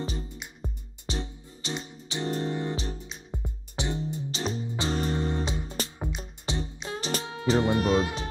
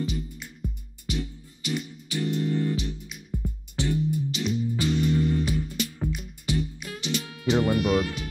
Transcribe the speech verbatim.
(no speech)